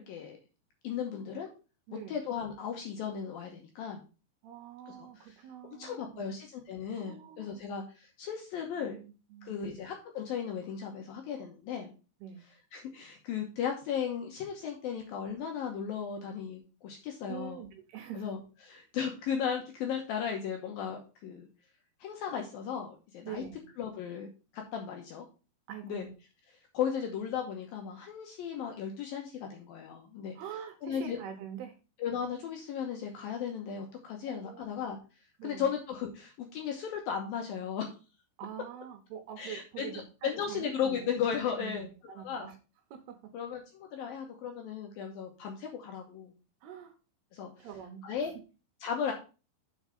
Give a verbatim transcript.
이렇게 있는 분들은 네. 못해도 한 아홉 시 이전에는 와야 되니까. 그래서 아 엄청 그렇구나. 바빠요 시즌 때는. 그래서 제가 실습을 그 음. 이제 학교 근처에 있는 웨딩샵에서 하게 됐는데 네. 그 대학생 신입생 때니까 얼마나 놀러 다니고 싶겠어요. 음 네. 그래서 저 그날 그날따라 이제 뭔가 그 행사가 있어서 이제 네. 나이트클럽을 갔단 말이죠. 네. 아이고. 거기서 이제 놀다 보니까 막 한 시 막 열두 시, 한 시가 된 거예요. 근데 어 세 나 시에 이제 가야 되는데. 예 '나 나 좀 있으면은 이제 가야 되는데 어떡하지?' 하다 어 하다가 근데 네. 저는 또 웃긴 게 술을 또 안 마셔요. 아. 어 아 근데 되게 맨정 느끼하게 맨정신에 그러고 있는 가르치시는데. 거예요. 예. 네네. 그러다가 대단하다. 그러면 친구들이랑 "야 너 그러면은 그냥 여기서 밤 새고 가라."고. 그래서 저런. 아예 잠을